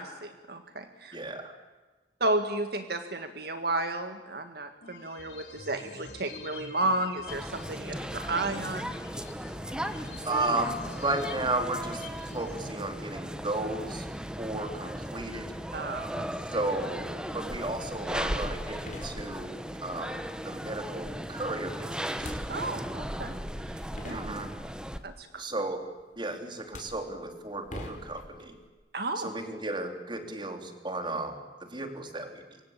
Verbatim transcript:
I see, okay. Yeah. So do you think that's going to be a while? I'm not familiar with, does that usually take really long? Is there something you have to eye on? Um, right now we're just focusing on getting those four completed. Uh, so, but we also are looking into um, the medical career. Mm-hmm. That's cool. So, yeah, he's a consultant with Ford Motor Company. Oh. So we can get a good deals on uh, the vehicles that we need.